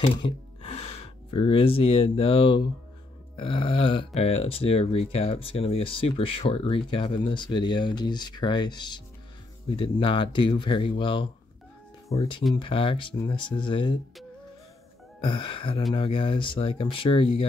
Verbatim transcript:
Berezia, no. Uh, Alright, let's do a recap. It's going to be a super short recap in this video. Jesus Christ. We did not do very well. fourteen packs and this is it. Uh, I don't know, guys. Like, I'm sure you guys